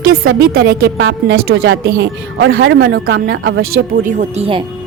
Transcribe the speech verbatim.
आपके सभी तरह के पाप नष्ट हो जाते हैं और हर मनोकामना अवश्य पूरी होती है।